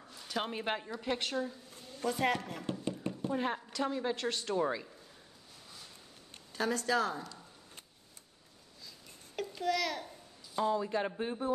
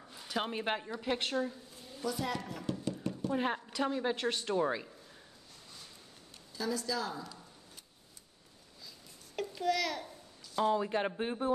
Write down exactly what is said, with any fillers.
Tell me about your picture. What's happening? What hap- Tell me about your story. Tell Miss Dawn. Oh, we got a boo-boo